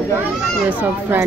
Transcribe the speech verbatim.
ये सब फ्रेंड